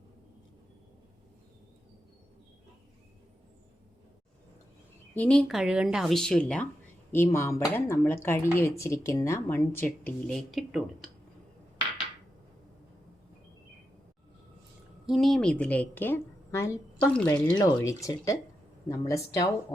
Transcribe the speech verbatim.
ഇനി കഴുകേണ്ട ആവശ്യമില്ല. ഈ മാമ്പഴം നമ്മൾ കഴുകി വെച്ചിരിക്കുന്ന മൺചട്ടിയിലേക്ക് ഇട്ട് കൊടുത്തു. ഇനിയും ഇതിലേക്ക് അല്പം വെള്ളം ഒഴിച്ചിട്ട് നമ്മൾ സ്റ്റൗ